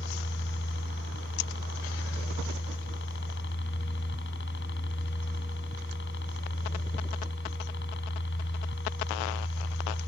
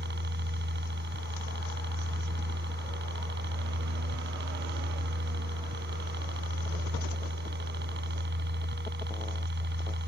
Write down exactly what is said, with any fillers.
(no speech)